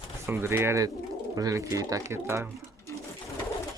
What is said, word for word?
Смотри, Jared, možda neký takéto.